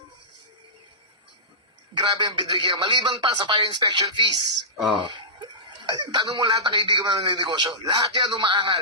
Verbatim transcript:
Grabe yung binigyan. Maliban pa sa fire inspection fees. Oh. Tanong mo lahat ng kaibigan mo ng negosyo. Lahat yan umaangal.